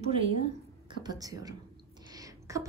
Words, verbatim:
Burayı kapatıyorum.